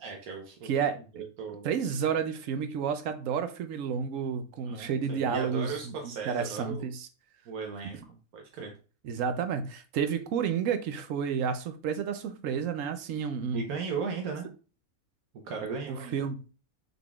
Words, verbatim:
É, que eu, Que é eu tô. três horas de filme, que o Oscar adora filme longo, com, cheio É, de ele adora o diálogos Scorsese, adora o, interessantes. o elenco, pode crer. Exatamente. Teve Coringa, que foi a surpresa da surpresa, né? Assim, um, E um- ganhou ainda, né? O cara o ganhou ainda. filme.